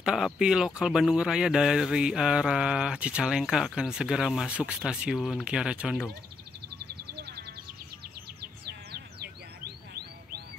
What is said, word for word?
Api lokal Bandung Raya dari arah Cicalengka akan segera masuk stasiun Kiara Condong.